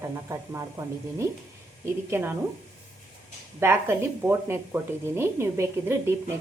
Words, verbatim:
ಅನ್ನು ಕಟ್ ಮಾಡ್ಕೊಂಡಿದ್ದೀನಿ. ಇದಕ್ಕೆ ನಾನು ಬ್ಯಾಕಲ್ಲಿ ಬೋಟ್ ನೆಕ್ ಕೊಟ್ಟಿದ್ದೀನಿ. ನೀವು ಬೇಕಿದ್ರೆ ಡೀಪ್ ನೆಕ್